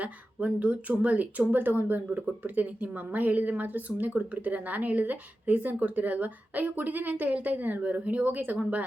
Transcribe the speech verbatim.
ಒಂದು ಚೊಂಬಲಿ ಚೊಂಬಲ್ ತೊಗೊಂಡು ಬಂದ್ಬಿಟ್ಟು ಕೊಟ್ಬಿಡ್ತೀನಿ. ನಿಮ್ಮಮ್ಮ ಹೇಳಿದರೆ ಮಾತ್ರ ಸುಮ್ಮನೆ ಕೊಟ್ಬಿಡ್ತೀರಾ, ನಾನು ಹೇಳಿದ್ರೆ ರೀಸನ್ ಕೊಡ್ತೀರಾ ಅಲ್ವಾ? ಅಯ್ಯೋ ಕುಡಿತೀನಿ ಅಂತ ಹೇಳ್ತಾ ಇದ್ದೀನಲ್ವ ರೋಹಿಣಿ, ಹೋಗಿ ತಗೊಂಡು ಬಾ